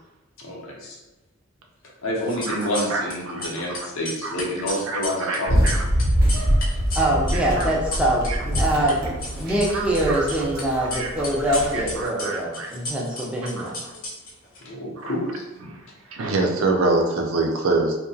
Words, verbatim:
Oh, nice. I've only been once in the United States, like in North Carolina. Oh, yeah, that's, um, uh, Nick here is in, uh, the Philadelphia area, in Pennsylvania. Oh, cool. Yes, they're relatively close.